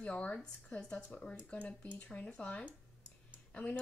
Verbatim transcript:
yards because that's what we're going to be trying to find. And we know